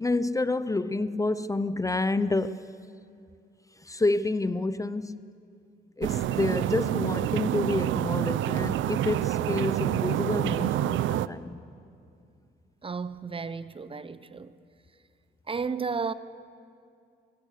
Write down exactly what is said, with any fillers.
And instead of looking for some grand uh, sweeping emotions, it's they're just wanting to be acknowledged, and if it feels invisible most of the time. Oh, very true, very true. And uh,